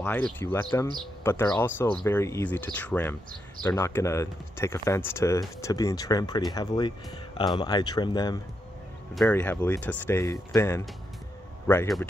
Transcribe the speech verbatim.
wide if you let them, but they're also very easy to trim. They're not gonna take offense to, to being trimmed pretty heavily. Um, I trim them very heavily to stay thin right here between